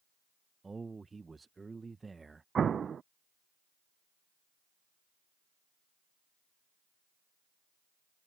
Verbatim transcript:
Oh, he was early there.